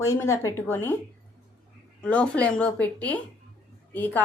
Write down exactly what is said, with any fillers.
పొయ్యి మీద పెట్టుకొని లో ఫ్లేమ్లో పెట్టి ఈ